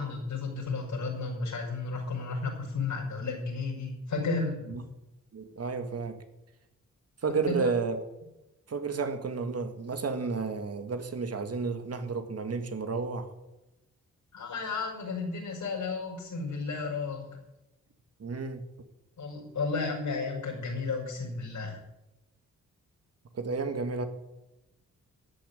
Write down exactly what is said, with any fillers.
هنضيف الضيف لو طردنا ومش عايزين نروح، كنا نروح ناكل فول من عند اولاد جنيدي، فاكر؟ ايوه فاكر. فاكر فاكر فاكر ساعة ما كنا ن- مثلا آه، درس مش عايزين نحضره، كنا بنمشي نروح. اه يا عم كانت الدنيا سهله أوي، اقسم بالله يا راجل. مم. وال- والله يا عم ايام كانت جميله اقسم بالله. كانت أيام جميلة.